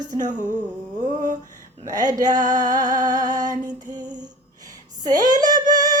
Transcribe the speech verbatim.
ነው መድኃኒቴ ስለ